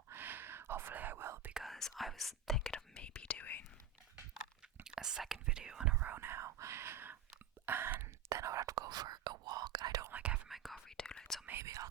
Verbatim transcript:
Hopefully I will, because I was thinking of maybe doing a second video in a row now, and then I would have to go for a walk, and I don't like having my coffee too late, so maybe I'll